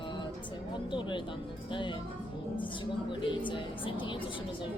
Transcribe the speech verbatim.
제 환도를 놨는데 직원분이 이제 세팅해 주시면서